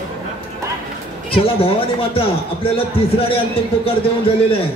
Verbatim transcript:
चला भवानी माता आपल्याला तिसरा आणि अंतिम पुकार देऊन झालेला आहे.